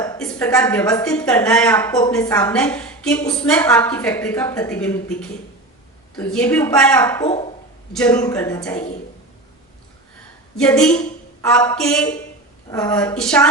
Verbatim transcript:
इस प्रकार व्यवस्थित करना है आपको अपने सामने कि उसमें आपकी फैक्ट्री का प्रतिबिंब दिखे। तो ये भी उपाय आपको जरूर करना चाहिए। यदि आपके ईशान